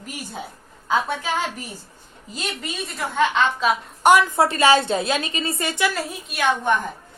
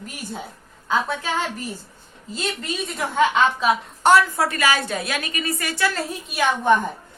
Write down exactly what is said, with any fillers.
बीज है, आपका क्या है बीज। ये बीज जो है आपका अनफर्टिलाइज्ड है, यानी कि निषेचन नहीं किया हुआ है।